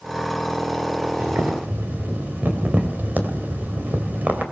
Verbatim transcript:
(no speech)